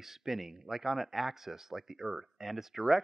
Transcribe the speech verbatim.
spinning like on an axis like the Earth, and its direction